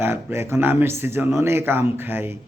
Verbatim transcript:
তারপরে এখন আমের সিজন, অনেক আম খাই।